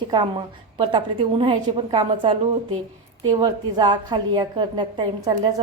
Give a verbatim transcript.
कामं, परत आपले ते उन्हाळ्याचे पण कामं चालू होते, ते वरती जा खाली या करण्यात टाईम चालल्या